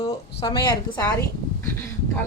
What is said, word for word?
செமையாக இருக்குது சாரி.